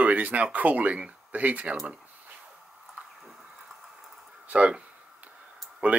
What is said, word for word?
fluid is now cooling the heating element. So we'll